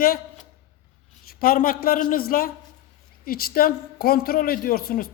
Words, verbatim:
Şu parmaklarınızla içten kontrol ediyorsunuz.